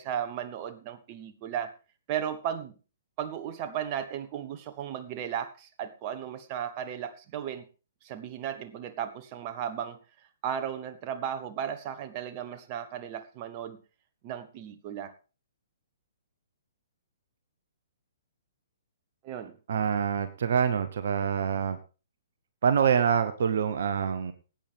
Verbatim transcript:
sa manood ng pelikula. Pero 'pag pag-uusapan natin kung gusto kong mag-relax at kung ano mas nakaka-relax gawin, sabihin natin pagkatapos ng mahabang araw ng trabaho, para sa'kin talaga mas nakaka-relax manood ng pelikula. Ayun. Ah, tsaka ano, tsaka paano kaya nakakatulong ang